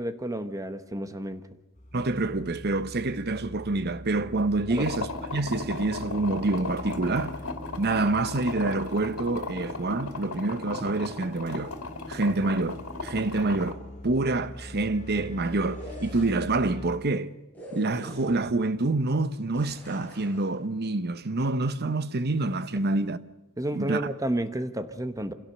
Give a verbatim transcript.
de Colombia, lastimosamente. No te preocupes, pero sé que te das oportunidad. Pero cuando llegues a España, si es que tienes algún motivo en particular, nada más salir del aeropuerto, eh, Juan, lo primero que vas a ver es gente mayor. Gente mayor, gente mayor, pura gente mayor. Y tú dirás, vale, ¿y por qué? La, ju- la juventud no, no está haciendo niños, no, no estamos teniendo nacionalidad. Es un problema también que se está presentando